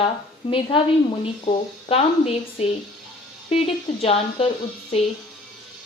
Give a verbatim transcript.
मेधावी मुनि को कामदेव से पीड़ित जानकर उससे